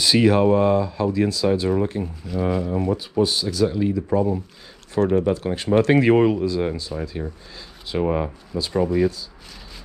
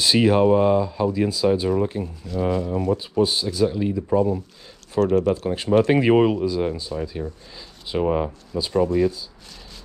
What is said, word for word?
see how uh, how the insides are looking uh, and what was exactly the problem for the bad connection. But I think the oil is uh, inside here, so uh, that's probably it.